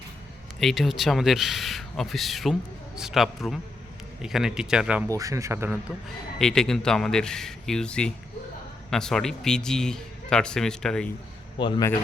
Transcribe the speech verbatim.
এইটা হচ্ছে আমাদের অফিস রুম, স্টাফ রুম। এখানে টিচাররা বসেন সাধারণত। এইটা কিন্তু আমাদের ইউজি না সরি পিজি থার্ড সেমিস্টার এই ওয়াল ম্যাগাজিন